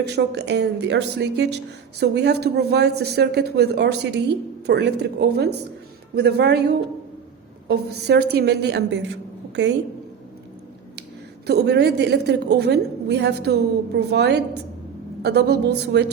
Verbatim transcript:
shock and the earth leakage. So we have to provide the circuit with R C D for electric ovens with a value of thirty milliampere. Okay. To operate the electric oven, we have to provide a double pole switch